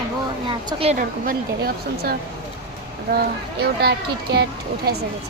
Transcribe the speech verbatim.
अब यहाँ चकलेटहरुको पनि धेरै अप्सन छ र एउटा किटक्याट उठाइसकेको छ।